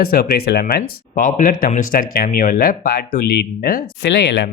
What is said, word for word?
surprise elements, popular Tamil star கேமியோவில் part two லீட்னு சில elements